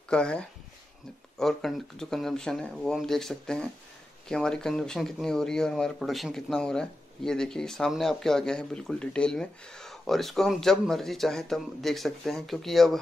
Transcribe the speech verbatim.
का है और जो कंजम्पशन है वो हम देख सकते हैं कि हमारी कंजम्पशन कितनी हो रही है और हमारा प्रोडक्शन कितना हो रहा है। ये देखिए सामने आपके आ गया है बिल्कुल डिटेल में, और इसको हम जब मर्जी चाहें तब देख सकते हैं, क्योंकि अब